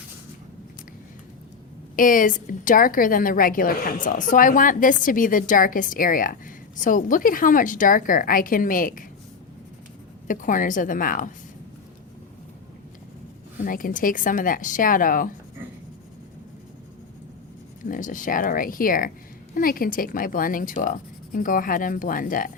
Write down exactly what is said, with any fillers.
is darker than the regular pencil. So I want this to be the darkest area. So look at how much darker I can make the corners of the mouth. And I can take some of that shadow, and there's a shadow right here, and I can take my blending tool and go ahead and blend it.